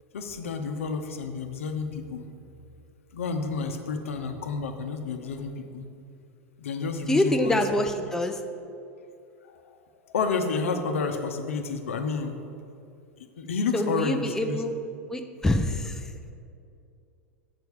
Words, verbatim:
Just sit down in the Oval Office and be observing people. Go and do my spray tan and come back and just be observing people. Then just Do you resume think work. that's what he does? Obviously, he has other responsibilities, but I mean, he he looks So will you orange. be able? We